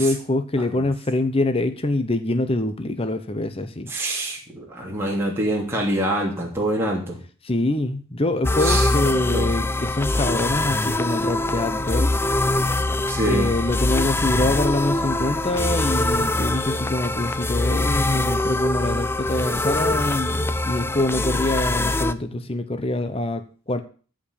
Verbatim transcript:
Hay juegos que le ponen frame generation y de lleno te duplica los F P S así. Imagínate ya en calidad alta, todo en alto. Sí, yo juegos que, que son cabrones, así como Red Dead dos. Sí. Eh, lo tenía configurado para la mil cincuenta y dije sí que me principio me compré con una tarjeta de avanzada y, y el juego me corría, tú sí me corría a